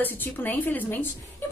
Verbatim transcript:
desse tipo, né, infelizmente.